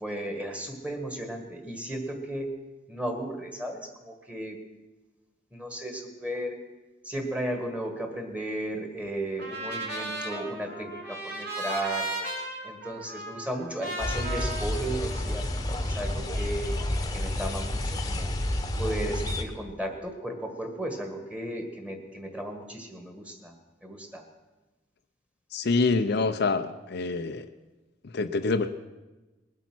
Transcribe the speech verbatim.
fue, era súper emocionante y siento que no aburre, ¿sabes? Como que, no sé, súper, siempre hay algo nuevo que aprender, eh, un movimiento, una técnica por mejorar, entonces me gusta mucho, además el despojo de energía es algo que, que me trama mucho, como poder, es- el contacto cuerpo a cuerpo es algo que, que me, que me trama muchísimo, me gusta, me gusta. Sí, digamos, o sea, eh, te, te entiendo